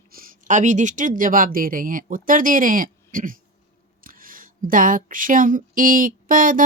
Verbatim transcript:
अब युधिष्ठिर जवाब दे रहे हैं, उत्तर दे रहे हैं। दाक्ष्यम एक पद